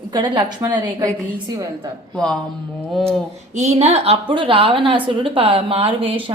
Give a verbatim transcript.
ఇక్కడ లక్ష్మణ రేఖ గీసి వెళ్తారు. వామ్మో. ఈయన అప్పుడు రావణాసురుడు మారు వేషం